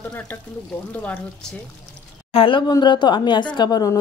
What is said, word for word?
একটা কিন্তু গন্ধ বার হচ্ছে। হ্যালো বন্ধুরা, তো আমি আজকে আবার